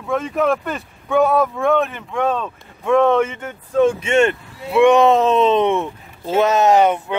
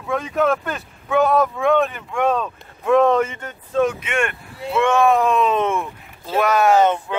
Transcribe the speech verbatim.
Bro, you caught a fish, bro, off-roading, bro. Bro, you did so good, bro. Wow, bro.